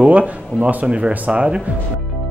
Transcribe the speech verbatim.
o nosso aniversário.